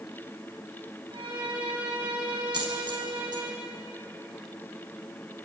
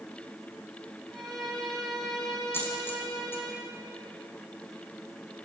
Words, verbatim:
(no speech)